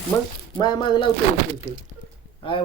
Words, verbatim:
मग माया मागं लावतो किरकिर.